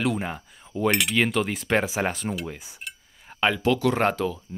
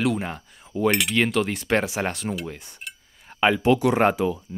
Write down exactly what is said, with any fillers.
luna o el viento dispersa las nubes. Al poco rato